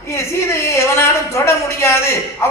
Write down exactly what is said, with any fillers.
சீதையை எவனாலும் தொட முடியாது.